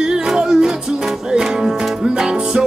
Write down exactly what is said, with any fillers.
a little pain, not so